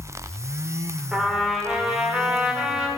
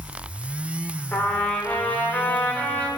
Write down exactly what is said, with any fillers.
(no speech)